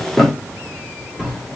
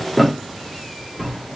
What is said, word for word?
(no speech)